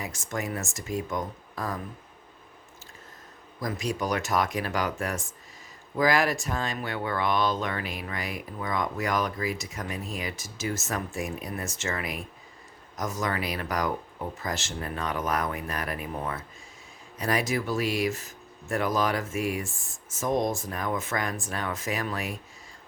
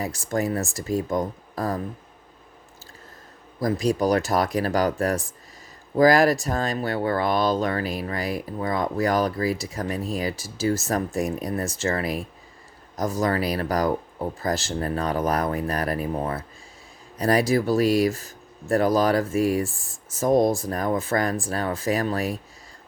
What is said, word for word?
I explain this to people um, when people are talking about this. We're at a time where we're all learning, right? And we're all, we all agreed to come in here to do something in this journey of learning about oppression and not allowing that anymore. And I do believe that a lot of these souls and our friends and our family